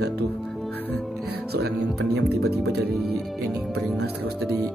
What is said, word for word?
Tuh seorang yang pendiam tiba-tiba jadi ini beringas terus jadi